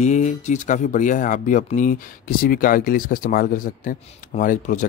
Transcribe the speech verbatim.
ये चीज़ काफ़ी बढ़िया है, आप भी अपनी किसी भी कार के लिए इसका इस्तेमाल कर सकते हैं हमारे प्रोजेक्ट